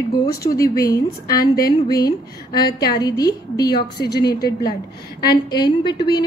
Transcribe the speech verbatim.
It goes to the veins, and then vein uh, carry the deoxygenated blood, and in between